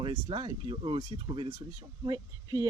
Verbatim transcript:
là et puis eux aussi trouver des solutions. Oui, puis